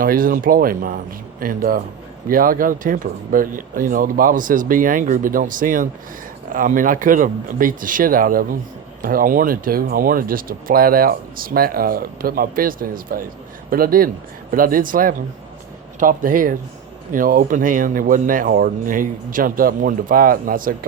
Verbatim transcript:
He's an employee of mine, and uh, yeah, I got a temper. But you know, the Bible says, "Be angry, but don't sin." I mean, I could have beat the shit out of him. I wanted to. I wanted just to flat out smack, uh, put my fist in his face, but I didn't. But I did slap him, top of the head. You know, open hand. It wasn't that hard, and he jumped up and wanted to fight, and I said,